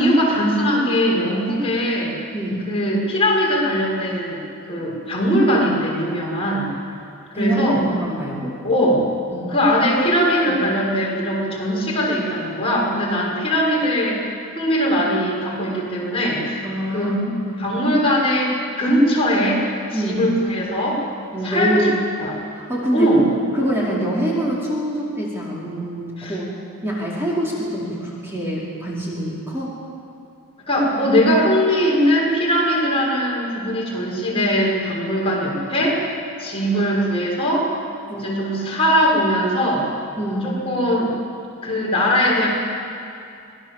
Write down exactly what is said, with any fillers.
이유가 단순하게 영국에 그 피라미드 관련된 그 박물관인데 유명한. 그래서 어, 그 안에 피라미드 관련된 이런 전시가 되어 있다는 거야. 근데 난 피라미드에 흥미를 많이 갖고 있기 때문에 그 박물관의 근처에 집을 구해서 살고 싶은 거야. 아 근데 어. 그거 약간 여행으로 충족되지 않고 그냥 아예 살고 싶을 정도로 그렇게 관심이 커? 그러니까 뭐 내가 흥미 있는 피라미드라는 부분이 전시된 박물관 옆에 집을 구해서 이제 좀 살아보면서 음. 조금 그 나라에 대한